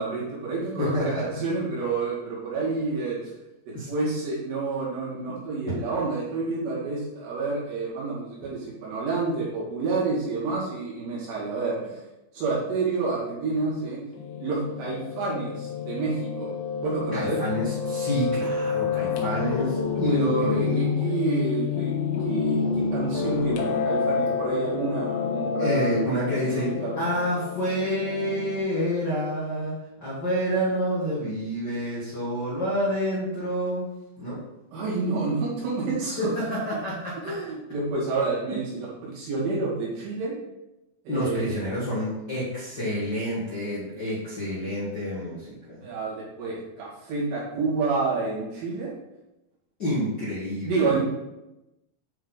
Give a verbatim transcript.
está correcto con las canciones, pero, pero por ahí eh, después eh, no, no, no estoy en la onda, estoy viendo tal vez a ver eh, bandas musicales hispanohablantes, populares y demás, y, y me sale, a ver, Soda Stereo, Argentina, ¿sí? Los Caifanes de México. Bueno, Caifanes, sí, claro, Caifanes. Pero, ¿qué, qué, qué, qué canción tiene Caifanes? Por ahí alguna. Eh, una que dice: afuera, afuera no se vive, solo adentro. ¿No? Ay, no, no tomé eso. Después ahora me dicen Los Prisioneros de Chile. Los Prisioneros son excelente, excelente música. Después Café Tacuba en Chile. Increíble. Digo,